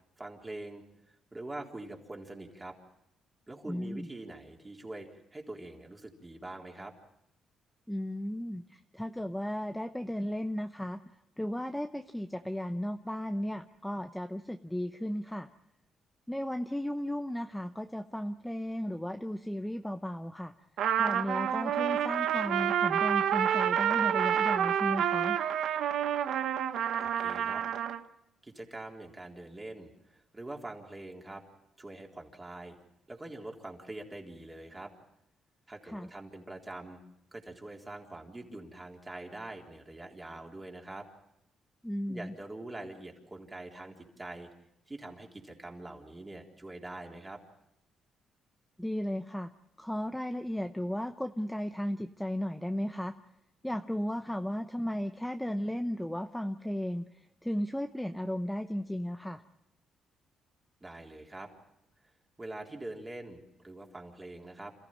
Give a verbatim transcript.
ฟังเพลงหรือว่าคุยกับคนสนิทครับแล้วคุอืณมีวิธีม ไหนที่ช่วยให้ตัวเองเนี่ยรู้สึกดีบ้างไหมครับอืมถ้าเกิดว่าได้ไปเดินเล่นนะคะหรือว่าได้ไปขี่จักรยานนอกบ้านเนี่ยก็จะรู้สึกดีขึ้นค่ะในวันที่ยุ่งๆนะคะก็จะฟังเพลงหรือว่าดูซีรีส์เบาๆค่ะแบบเนี้ยก็ช่วยสร้างความแข็งแรงทางใจได้ในระยะยาวใช่ไหมคะ โอเคครับกิจกรรมอย่างการเดินเล่นหรือว่าฟังเพลงครับช่วยให้ผ่อนคลายแล้วก็ยังลดความเครียดได้ดีเลยครับถ้าเกิดค่ะว่าทำเป็นประจำก็จะช่วยสร้างความยืดหยุ่นทางใจได้ในระยะยาวด้วยนะครับอืม อยากจะรู้รายละเอียดกลไกทางจิตใจที่ทำให้กิจกรรมเหล่านี้เนี่ยช่วยได้ไหมครับ ดีเลยค่ะ ขอรายละเอียดหรือว่ากลไกทางจิตใจหน่อยได้ไหมคะ อยากรู้ว่าค่ะว่าทำไมแค่เดินเล่นหรือว่าฟังเพลงถึงช่วยเปลี่ยนอารมณ์ได้จริงๆอะค่ะได้เลยครับเวลาที่เดินเล่นหรือว่าฟังเพลงนะครับ